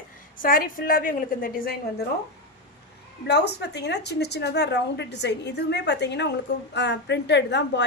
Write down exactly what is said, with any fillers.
saree ஃபுல்லாவே உங்களுக்கு இந்த டிசைன் வந்துரும் blouse பாத்தீங்கன்னா சின்ன சின்னதா ரவுண்ட் டிசைன் இதுவுமே பாத்தீங்கன்னா உங்களுக்கு printed தான்